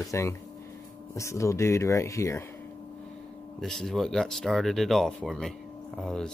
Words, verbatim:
thing. This little dude right here. This is what got started it all for me. I was